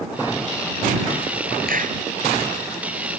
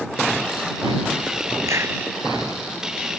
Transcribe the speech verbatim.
(no speech)